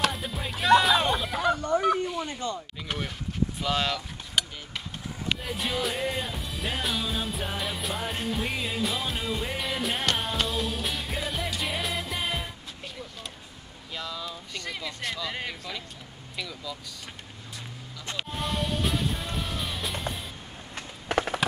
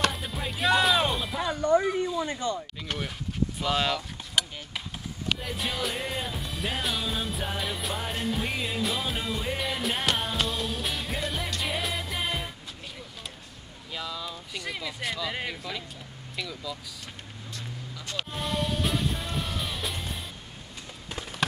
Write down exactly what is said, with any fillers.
How low do you want to go? Finger whip. Fly up. I'm dead. Yeah, finger whip box. Oh, you recording? Finger whip box.